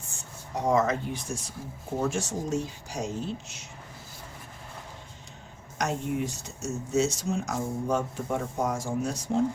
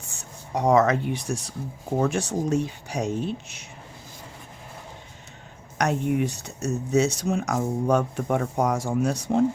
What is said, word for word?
are, I use this gorgeous leaf page. I used this one. I love the butterflies on this one.